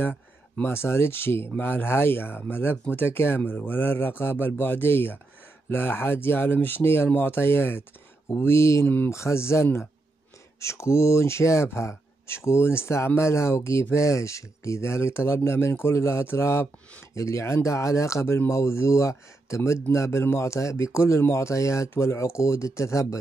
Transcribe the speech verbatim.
ما صارتش مع الهيئة ملف متكامل ولا الرقابة البعدية، لا حد يعلم شنية المعطيات وين مخزنة، شكون شافها، شكون استعملها وكيفاش. لذلك طلبنا من كل الأطراف اللي عندها علاقة بالموضوع تمدنا بالمعطي بكل المعطيات والعقود التثبت.